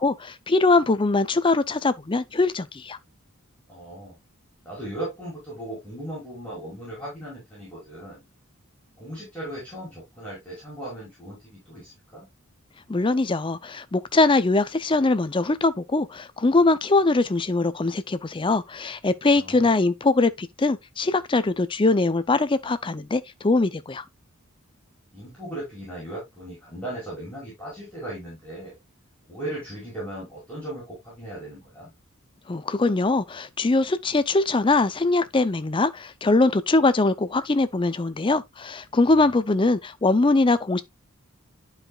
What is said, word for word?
적고 필요한 부분만 추가로 찾아보면 효율적이에요. 어, 나도 요약본부터 보고 궁금한 부분만 원문을 확인하는 편이거든. 공식 자료에 처음 접근할 때 참고하면 좋은 팁이 또 있을까? 물론이죠. 목차나 요약 섹션을 먼저 훑어보고 궁금한 키워드를 중심으로 검색해 보세요. 아, 에프에이큐나 인포그래픽 등 시각 자료도 주요 내용을 빠르게 파악하는데 도움이 되고요. 인포그래픽이나 요약본이 간단해서 맥락이 빠질 때가 있는데 오해를 줄이려면 어떤 점을 꼭 확인해야 되는 거야? 어, 그건요. 주요 수치의 출처나 생략된 맥락, 결론 도출 과정을 꼭 확인해 보면 좋은데요. 궁금한 부분은 원문이나 공식